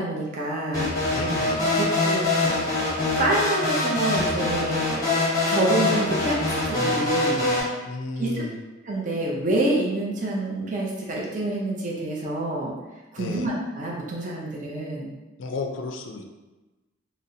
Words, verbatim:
그러니까 비슷한데 왜 임윤찬 피아니스트가 일 등을 했는지에 대해서 네. 궁금하잖아요, 보통 사람들은. 어 그럴 수 있